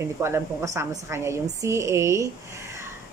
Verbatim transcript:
Hindi ko alam kung kasama sa kanya yung C A.